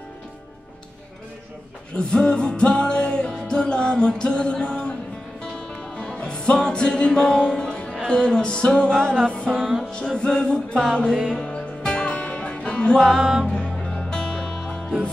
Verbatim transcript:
Je veux vous parler de la motte demain, enfanter du monde, et l'on saura la fin. Je veux vous parler de moi.